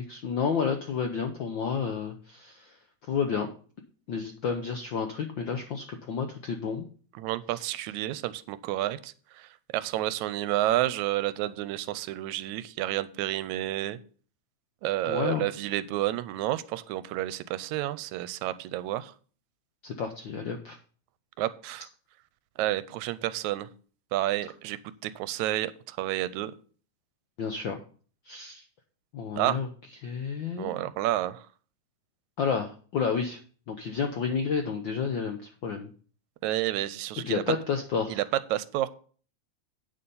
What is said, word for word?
Non, voilà, tout va bien pour moi. euh, Tout va bien. N'hésite pas à me dire si tu vois un truc, mais là, je pense que pour moi, tout est bon. Rien de particulier, ça me semble correct. Elle ressemble à son image, euh, la date de naissance est logique, il n'y a rien de périmé, Ouais, euh, hein, la ville est bonne. Non, je pense qu'on peut la laisser passer, hein, c'est c'est rapide à voir. c'est parti. Allez hop. Hop, allez, prochaine personne. Pareil, j'écoute tes conseils, on travaille à deux. Bien sûr. Ouais, Ah, ok. bon alors là, Ah là, oh là, oui. Donc, il vient pour immigrer, donc déjà, il y a un petit problème. ouais, mais c'est surtout Donc, il qu'il a a pas pas de de, il a passeport. pas de passeport.